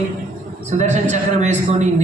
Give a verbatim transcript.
సుదర్శన చక్రం వేసుకొని